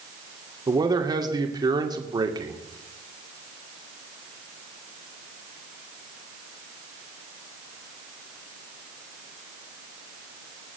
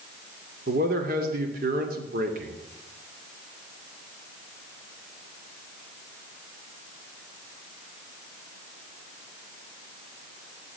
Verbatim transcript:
The weather has the appearance of breaking.